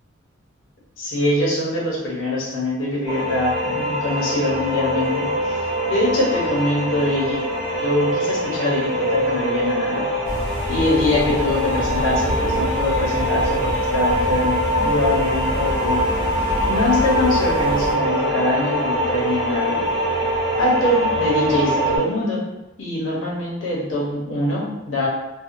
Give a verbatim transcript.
Sí, ellos son de los primeros también de grieta, mm, conocido mundialmente. De hecho, te comento, y yo quise escuchar a David Guetta cuando vivía en Holanda, y el día que tuvo que presentarse, pues no pudo presentarse porque estaba enfermo. Yo me acuerdo que no está con su reconocimiento cada año como premian al actor de D Js de todo el mundo. Y normalmente el top uno da